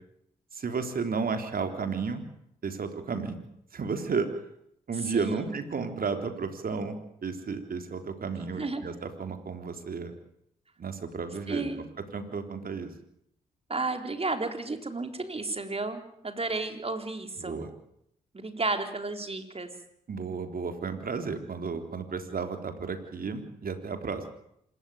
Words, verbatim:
Se você não achar o caminho, esse é o teu caminho. Se você um dia nunca Sim. encontrar a tua profissão, esse esse é o teu caminho e essa é a forma como você nasceu para viver, então Sim. fica tranquila quanto a isso. Ai, obrigada, eu acredito muito nisso, viu. Adorei ouvir isso. Boa. Obrigada pelas dicas. Boa, boa, foi um prazer. Quando quando precisar vou estar por aqui e até a próxima.